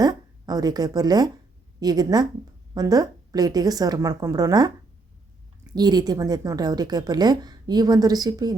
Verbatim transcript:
ಅವ್ರೆಕಾಯಿ ಪಲ್ಯ. ಈಗ ಇದನ್ನ ಒಂದು ಪ್ಲೇಟಿಗೆ ಸರ್ವ್ ಮಾಡ್ಕೊಂಬಿಡೋಣ. ಈ ರೀತಿ ಬಂದೈತೆ ನೋಡಿರಿ ಅವ್ರೆಕಾಯಿ ಪಲ್ಯ. ಈ ಒಂದು ರೆಸಿಪಿ